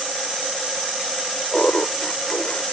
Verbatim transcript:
(no speech)